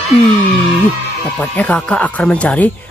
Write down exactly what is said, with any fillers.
Ih, tepatnya kakak akan mencari